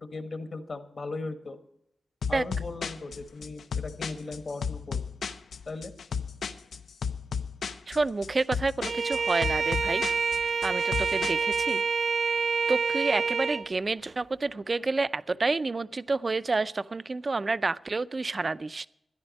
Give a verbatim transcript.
তো গেম টেম খেলতাম, ভালোই হইতো। আর বললাম তো যে তুমি এটা কিনে দিলে আমি পড়াশোনা করবো, তাইলে? শোন, মুখের কথায় কোনো কিছু হয় না রে ভাই। আমি তো তোকে দেখেছি, তোকে একেবারে গেমের জগতে ঢুকে গেলে এতটাই নিমজ্জিত হয়ে যাস, তখন কিন্তু আমরা ডাকলেও তুই সাড়া দিস।